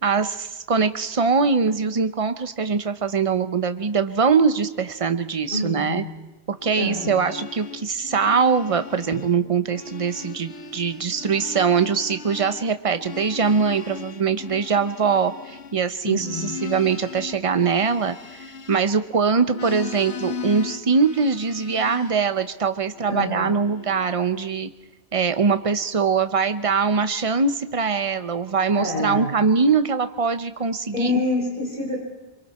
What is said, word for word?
as conexões e os encontros que a gente vai fazendo ao longo da vida vão nos dispersando disso, né? Porque é isso, eu acho que o que salva, por exemplo, num contexto desse de, de destruição, onde o ciclo já se repete desde a mãe, provavelmente desde a avó, e assim sucessivamente até chegar nela, mas o quanto, por exemplo, um simples desviar dela, de talvez trabalhar num lugar onde é, uma pessoa vai dar uma chance para ela, ou vai mostrar é. um caminho que ela pode conseguir. É, esqueci de...